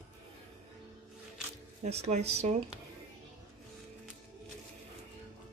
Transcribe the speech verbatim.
just like so.